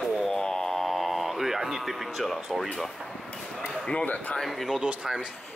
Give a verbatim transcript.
Wow, wait, I need to take picture lah. Sorry lah. You know that time, you know those times